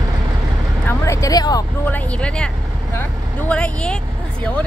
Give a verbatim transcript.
เอาเมื่อไหร่จะได้ออกดูอะไรอีกแล้วเนี่ยดูอะไรอีกเสียว